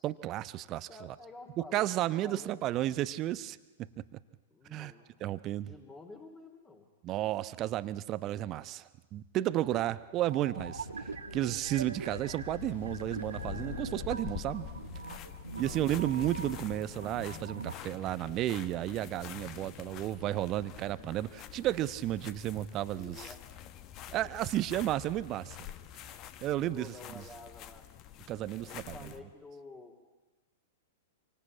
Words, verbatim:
São clássicos, clássicos, É, é clássicos. igual eu O falo, de, Casamento dos Trapalhões, você assistiu esse? não, Te interrompendo. de nome eu não lembro, não. Nossa, o Casamento dos Trapalhões é massa. Tenta procurar, ou é bom demais. Aqueles cismas de casais são quatro irmãos lá, eles moram na fazenda, como se fossem quatro irmãos, sabe? E assim, eu lembro muito quando começa lá, eles fazendo café lá na meia, aí a galinha bota lá, o ovo vai rolando e cai na panela. Tipo aqueles filmes antigos que você montava ali. Os... É, assistir é massa, é muito massa. Eu lembro desses filmes. O Casamento dos Trapalhões. Falei que no,